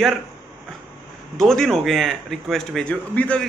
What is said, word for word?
यार दो दिन हो गए हैं रिक्वेस्ट भेजे, अभी तक